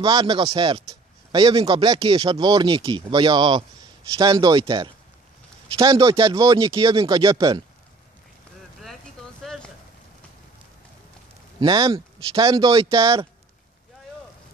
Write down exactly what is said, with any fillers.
Várd meg a szert, mert jövünk a Blackie és a Dvornyiki, vagy a Stendeuter. Stendeuter, Dvornyiki, jövünk a Gyöpön. Blackie, Don Serge? Nem, Stendeuter.